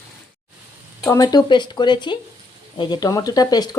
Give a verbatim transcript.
tomato paste করেছি, এই যে টমেটোটা পেস্ট